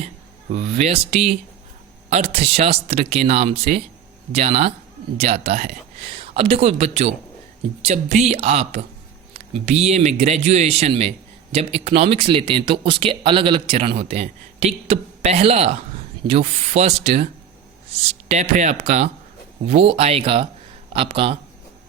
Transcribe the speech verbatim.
व्यष्टि अर्थशास्त्र के नाम से जाना जाता है। अब देखो बच्चों, जब भी आप बीए में, ग्रेजुएशन में जब इकोनॉमिक्स लेते हैं तो उसके अलग अलग चरण होते हैं, ठीक। तो पहला जो फर्स्ट स्टेप है आपका वो आएगा आपका